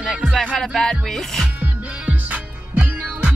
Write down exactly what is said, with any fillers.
because I've had a bad week.